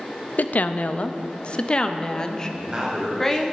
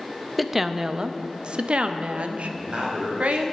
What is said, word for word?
Sit down, Ella. Sit down, Madge. Graham,